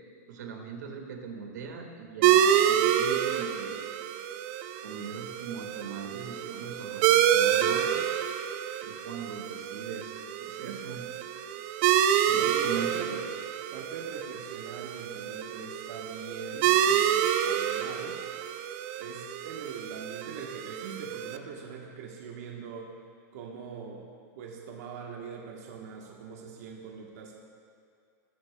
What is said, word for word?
pues el ambiente es el que te moldea y ya tú decides como que comienzas como a tomar decisiones o a reflexionar más y cuando decides, pues eso, básicamente. Parte de reflexionar y entender que está bien o está mal es en el ambiente en el que creciste, porque una persona que creció viendo cómo pues tomaban la vida de personas o cómo se hacían conductas